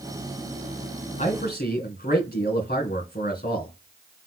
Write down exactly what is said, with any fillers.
I foresee a great deal of hard work for us all.